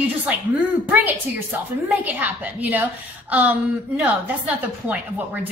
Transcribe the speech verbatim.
you just like mm, bring it to yourself and make it happen, you know? Um, no, that's not the point of what we're doing.